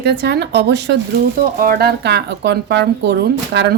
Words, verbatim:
দেখতে চান অবশ্য দ্রুত অর্ডার কনফার্ম করুন, কারণ